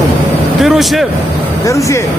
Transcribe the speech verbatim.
Перуше. Перуше.